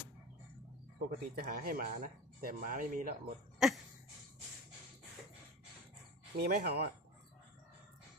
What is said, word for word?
ปกติจะหาให้หมานะแต่หมาไม่มีแล้วหมด มีไหมเขาอ่ะ